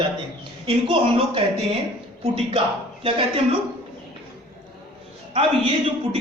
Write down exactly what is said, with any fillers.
जाते हैं, इनको हम लोग कहते हैं पुटिका। क्या कहते हैं हम लोग? अब ये जो पुटिका